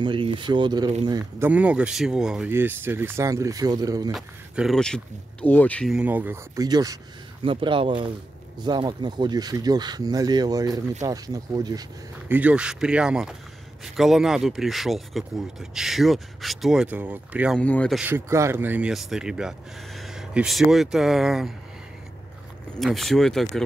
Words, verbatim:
Марии Федоровны. Да много всего. Есть Александры Федоровны. Короче, очень много. Идешь направо, замок находишь, идешь налево, Эрмитаж находишь, идешь прямо, в колоннаду пришел в какую-то. Чё? Что это? Вот прям, ну это шикарное место, ребят. И все это, все это, короче,